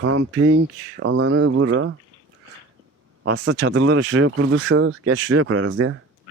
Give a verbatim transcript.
Kamping alanı bura. Aslında çadırları şuraya kurduysa, gel şuraya kurarız ya.